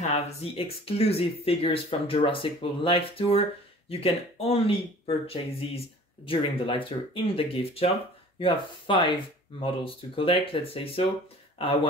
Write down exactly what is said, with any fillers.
have the exclusive figures from Jurassic World Live Tour. You can only purchase these during the live tour in the gift shop. You have five models to collect, let's say so. Uh,